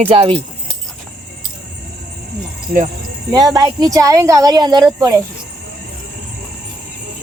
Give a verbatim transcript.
ચાવી લ્યો લે બાઈક ની ચાવી કાગળિયા અંદર જ પડે છે